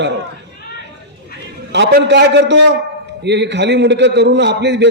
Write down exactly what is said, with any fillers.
आपण काय करतो, हे खाली मुंडकं करून आपलीच